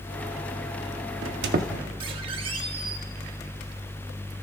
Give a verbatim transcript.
(no speech)